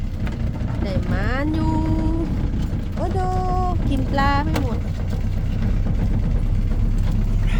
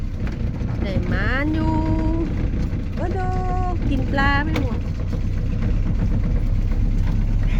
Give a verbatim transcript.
ได้มานอยู่โอ้โดกินปลาไม่หมด